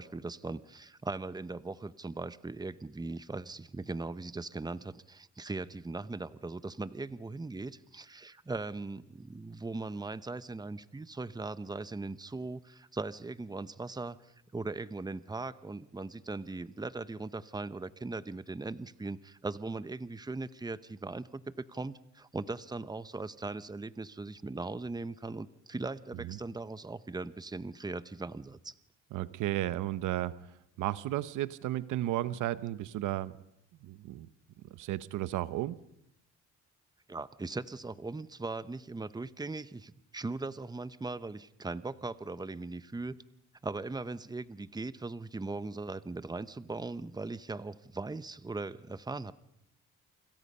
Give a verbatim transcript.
Beispiel, dass man einmal in der Woche zum Beispiel irgendwie, ich weiß nicht mehr genau, wie sie das genannt hat, einen kreativen Nachmittag oder so, dass man irgendwo hingeht, ähm, wo man meint, sei es in einen Spielzeugladen, sei es in den Zoo, sei es irgendwo ans Wasser oder irgendwo in den Park und man sieht dann die Blätter, die runterfallen oder Kinder, die mit den Enten spielen, also wo man irgendwie schöne kreative Eindrücke bekommt und das dann auch so als kleines Erlebnis für sich mit nach Hause nehmen kann und vielleicht erwächst dann daraus auch wieder ein bisschen ein kreativer Ansatz. Okay, und äh, machst du das jetzt da mit den Morgenseiten? Bist du da, setzt du das auch um? Ja, ich setze es auch um, zwar nicht immer durchgängig, ich schludere das auch manchmal, weil ich keinen Bock habe oder weil ich mich nicht fühle, aber immer wenn es irgendwie geht, versuche ich die Morgenseiten mit reinzubauen, weil ich ja auch weiß oder erfahren habe,